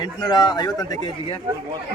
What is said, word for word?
ಎಂಟುನೂರ ಐವತ್ತಂತೆ ಕೆ ಜಿಗೆ.